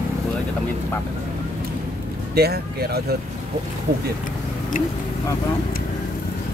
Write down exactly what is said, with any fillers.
với cho tầm nhìn bạc đấy kìa nói thật phụ điện